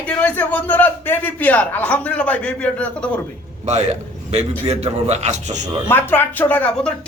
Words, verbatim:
এটা রয়েছে বন্ধুরা বেবি পিয়ার। আলহামদুলিল্লাহ ভাই বেবি পিয়ারটা কত পড়বে? ভাই বেবি পিয়ারটা পড়বে আটশো টাকা, মাত্র আটশো টাকা বন্ধুরা।